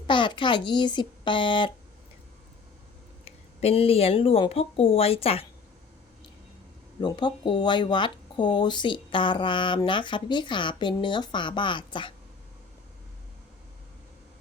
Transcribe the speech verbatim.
แปดค่ะยี่สิบแปดเป็นเหรียญหลวงพ่อกลวยจ้ะหลวงพ่อกลวยวัดโคสิตารามนะคะพี่ๆขาเป็นเนื้อฝาบาทจ้ะ